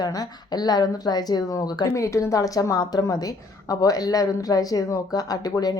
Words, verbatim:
ആണ്. എല്ലാവരും ഒന്ന് ട്രൈ ചെയ്ത് നോക്കുക. മിനിറ്റ് ഒന്ന് തിളച്ചാൽ മാത്രം മതി. അപ്പോൾ എല്ലാവരും ഒന്ന് ട്രൈ ചെയ്ത് നോക്കുക. അടിപൊളിയാണ്.